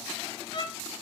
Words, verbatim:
(no speech)